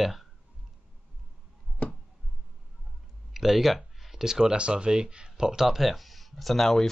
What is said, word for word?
Yeah. There you go. Discord S R V popped up here. So now we've